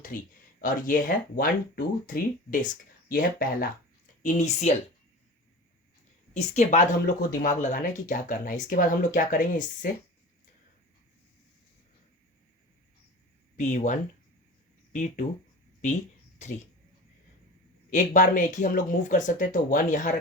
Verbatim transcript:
Three, और ये है वन टू थ्री डिस्क, ये है पहला इनिशियल। इसके बाद हम लोग को दिमाग लगाना है कि क्या करना है। इसके बाद हम लोग क्या करेंगे, इससे P one P to P three एक बार में एक ही हम लोग मूव कर सकते हैं। तो वन यहाँ